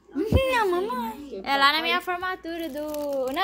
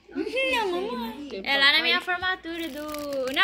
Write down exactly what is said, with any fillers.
Não, mamãe. É lá na minha formatura do... Não.